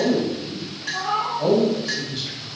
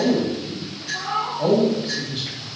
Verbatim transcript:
Oh, c'est